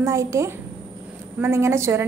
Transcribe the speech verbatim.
നന്നായിട്ട് നമ്മളിങ്ങനെ ചുരണ്ടി